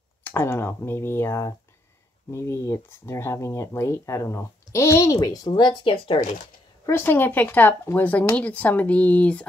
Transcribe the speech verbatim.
I don't know. Maybe, uh, maybe it's they're having it late. I don't know. Anyways, let's get started. First thing I picked up was I needed some of these